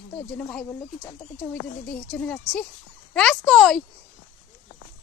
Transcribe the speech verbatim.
তো ওই জন্য ভাই বললো কি চল তোকে ছবি তুলে দিয়ে জন্য যাচ্ছি। রাজ কই?